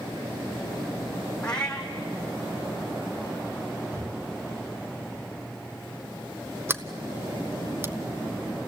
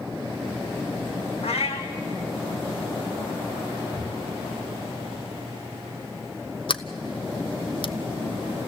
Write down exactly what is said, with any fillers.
(no speech)